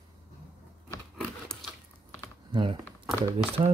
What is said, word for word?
No, got it this time.